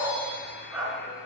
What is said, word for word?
(no speech)